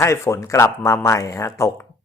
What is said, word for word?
ให้ฝนกลับมาใหม่ฮะตก